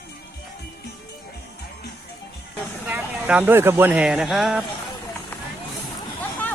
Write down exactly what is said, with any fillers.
ตามด้วยขบวนแห่นะครับ